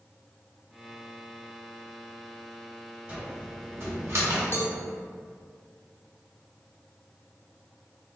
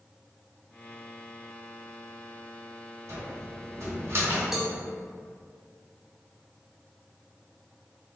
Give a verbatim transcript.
(no speech)